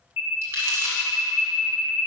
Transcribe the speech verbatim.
(no speech)